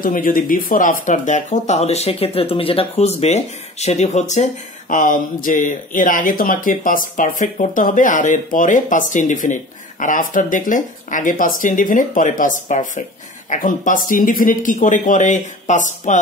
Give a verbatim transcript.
তুমি যদি before after দেখো তাহলে সেক্ষেত্রে তুমি যেটা খুঁজবে সেটি হচ্ছে যে এর আগে তোমাকে পাস্ট পারফেক্ট করতে হবে আর এর পরে পাস্ট ইনডিফিনিট, আর আফটার দেখলে আগে পাস্ট ইনডিফিনিট পরে পাস্ট পারফেক্ট। এখন পাস্ট ইনডিফিনিট কি করে করে পাস্ট